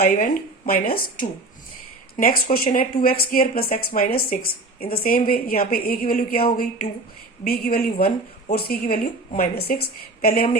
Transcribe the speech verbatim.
Five and minus two. Next question है to x square plus x minus six. In the same way यहाँ पे ए की value क्या हो गई टू, बी की वैल्यू वन और सी की वैल्यू माइनस सिक्स। पहले हमने